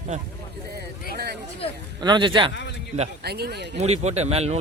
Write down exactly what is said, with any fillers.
நினைச்சிச்சா இந்த மூடி போட்டு மேலே நூல்